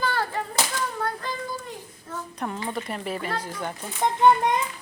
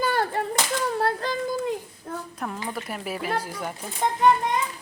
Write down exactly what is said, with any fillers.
Nereden bir şey olmaz. Ben bunu istiyorum. Tamam, o da pembeye benziyor zaten. Bu da pembe.